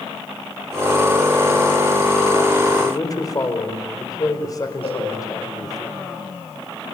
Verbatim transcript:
The winter following, deployed the second time to Afghanistan.